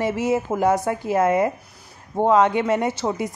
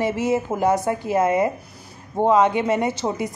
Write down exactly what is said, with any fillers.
ने भी ये खुलासा किया है, वो आगे मैंने छोटी सी